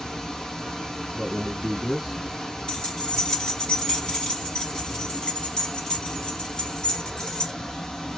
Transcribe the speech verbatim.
But when we do this,